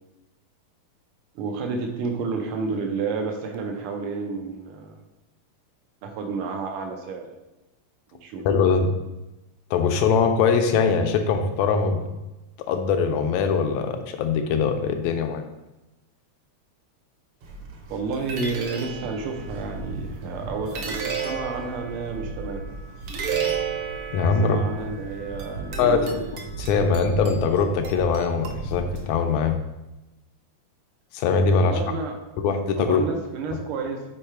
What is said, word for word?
وخدت التيم كله الحمد لله، بس احنا بنحاول ايه ن- ناخد معاها اعلى سعر يعني، نشوف. حلو ده. طب والشغل معاهم كويس يعني يعني شركة محترمة، تقدر العمال ولا مش قد كده ولا ايه الدنيا معاك؟ والله لسه هنشوفها يعني، اول بس السمع عنها ان هي مش تمام. يا عم السمع عنها ان هي ربنا الدنيا سامع انت من تجربتك كده معاهم، احساسك في التعامل معاهم، سامع دي ملهاش اه حق. انا كل واحد ليه هو تجربة. الناس الناس كويسه.